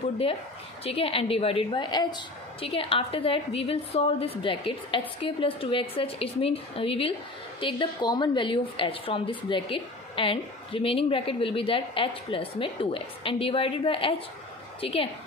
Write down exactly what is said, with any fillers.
Put there, ठीक है, and divided by H, ठीक है. After that we will solve this brackets H square plus two x H. It's mean we will take the common value of H from this bracket and remaining bracket will be that H plus में to x and divided by H, ठीक है.